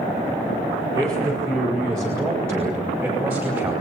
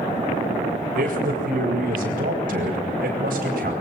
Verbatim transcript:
If the query is adopted, it must account